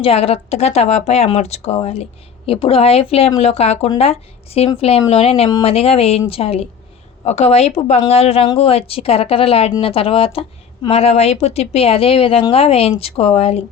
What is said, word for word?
జాగ్రత్తగా తవాపై అమర్చుకోవాలి. ఇప్పుడు హై ఫ్లేమ్లో కాకుండా సిమ్ ఫ్లేమ్లోనే నెమ్మదిగా వేయించాలి. ఒకవైపు బంగారు రంగు వచ్చి కరకరలాడిన తర్వాత మరోవైపు తిప్పి అదే విధంగా వేయించుకోవాలి.